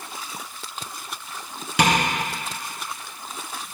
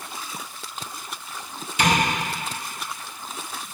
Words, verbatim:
(no speech)